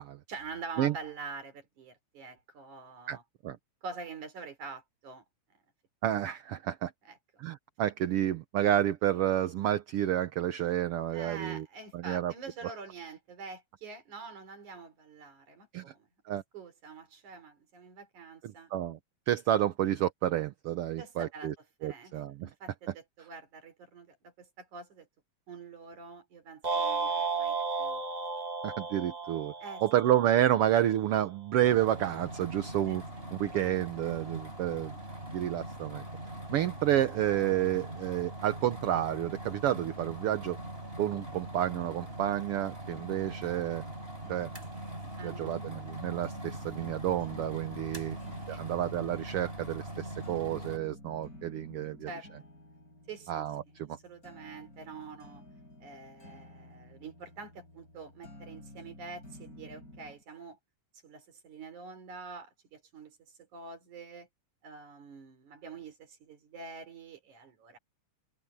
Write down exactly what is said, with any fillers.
Cioè non andavamo a Sì. ballare per dirti, ecco, Ecco, eh. cosa che invece avrei fatto, eh, Eh. effettivamente. Ecco. Anche lì magari per smaltire anche la cena, magari in Eh, e maniera infatti, più invece loro niente, vecchie: "No, non andiamo a ballare." Ma come? Ma Eh. scusa, ma cioè, ma siamo in vacanza. C'è stata un po' di sofferenza dai, C'è in stata la qualche sofferenza. situazione. Infatti ho detto: "Guarda, al ritorno da da questa cosa" ho detto: "Con loro io penso che non andrò mai più." Addirittura. Eh, O sì. perlomeno magari una breve vacanza, giusto un Eh. un weekend per di rilassamento. Mentre, ehm, ehm, al contrario, t'è capitato di fare un viaggio con un compagno o una compagna che invece cioè Eh. viaggiavate nel nella stessa linea d'onda, quindi andavate alla ricerca delle stesse cose, snorkeling e via Certo. dicen Sì, sì, ah, sì, ottimo. assolutamente. No, no, ehm, l'importante è appunto mettere insieme i pezzi e dire: "Okay, siamo sulla stessa linea d'onda, ci piacciono le stesse cose, uhm, abbiamo gli stessi desideri e allora"